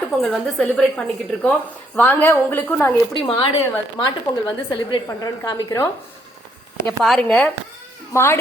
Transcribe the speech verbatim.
பொங்கல் வந்து செலிப்ரேட் பண்ணிக்கிட்டு இருக்கோம். வாங்க உங்களுக்கும் நாங்க எப்படி மாடு மாட்டு பொங்கல் வந்து செலிப்ரேட் பண்றோம்னு காமிக்கிறோம். இங்க பாருங்க, மாடு